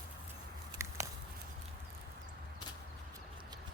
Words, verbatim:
(no speech)